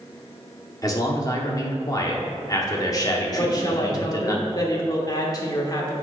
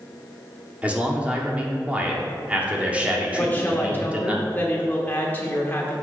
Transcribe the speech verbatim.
As long as I remained quiet after their shabby What treatment, shall I they tell did not them? That it will add to your happy